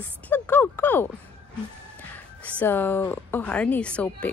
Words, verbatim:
Look, go, go. So, oh, Arnie is so big.